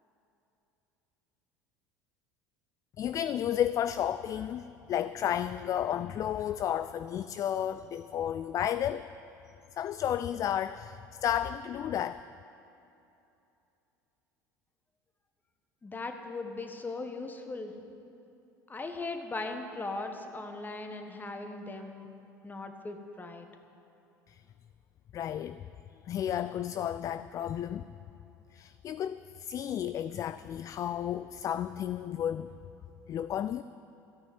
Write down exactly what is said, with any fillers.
You can use it for shopping, like trying uh, on clothes or furniture before you buy them. Some stories are starting to do that. That would be so useful. I hate buying clothes online and having them not fit right. Right. A R could solve that problem. You could see exactly how something would look on you.